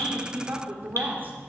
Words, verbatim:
keep up with the rest.